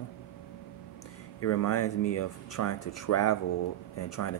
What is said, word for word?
It reminds me of trying to travel and trying to